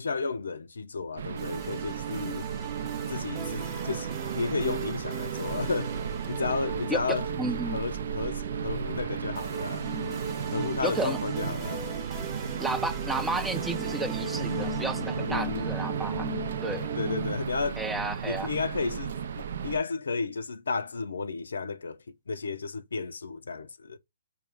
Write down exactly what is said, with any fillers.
需要用人去做啊，对不对？自己就是你可以用音响来做啊，你只要你只要合合子合那个就好了。有可能喇叭喇叭念经只是个仪式，可能主要是那个大只的喇叭。对对对对，你要嘿啊嘿啊，应该可以是应该是可以，就是大致模拟一下那个那些就是变数这样子。